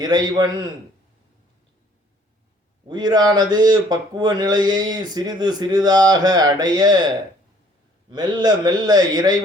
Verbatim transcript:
இறைவன் உயிரானது பக்குவ நிலையை சிறிது சிறிதாக அடைய மெல்ல மெல்ல இறைவன்